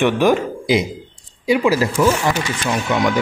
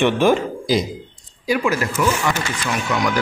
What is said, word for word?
চোদ্দোর এ। এরপরে দেখো আরও কিছু অঙ্ক আমাদের